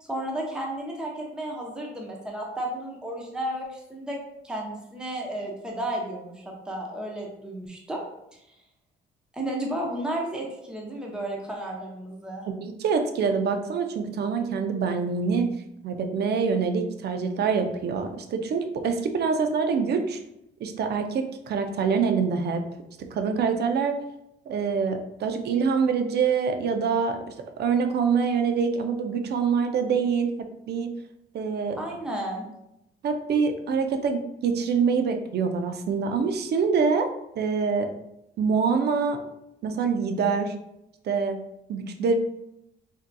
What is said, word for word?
Sonra da kendini terk etmeye hazırdı mesela. Hatta bunun orijinal öyküsünde kendisine e, feda ediyormuş, hatta öyle duymuştum. Hani acaba bunlar bizi etkiledi mi, böyle kararlarımızı? Tabii ki etkiledi. Baksana, çünkü tamamen kendi benliğini kaybetmeye yönelik tercihler yapıyor. İşte çünkü bu eski prenseslerde güç işte erkek karakterlerin elinde hep. İşte kadın karakterler e, daha çok ilham verici ya da işte örnek olmaya yönelik, ama bu güç onlarda değil. Hep bir e, Aynen. hep bir harekete geçirilmeyi bekliyorlar aslında. Ama şimdi e, Moana mesela lider, işte güçlü